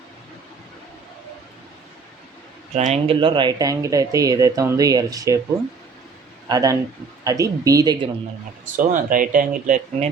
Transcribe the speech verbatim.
ట్రయాంగిల్‌లో right angle అయితే ఏదైతే ఉందో ఎల్ షేపు అదన్ అది బి దగ్గర ఉందన్నమాట. సో రైట్ యాంగిల్ లెక్కనే